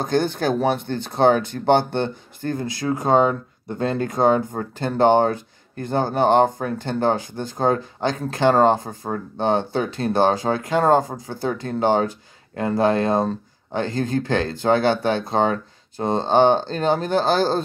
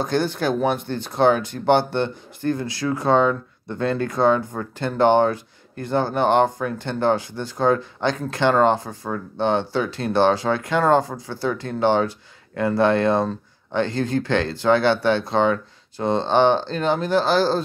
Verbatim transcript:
Okay, this guy wants these cards. He bought the Steven Shu card, the Vandy card for ten dollars. He's now, now offering ten dollars for this card. I can counteroffer for uh, thirteen dollars. So I counteroffered for thirteen dollars, and I um I, he he paid. So I got that card. So uh you know I mean I, I was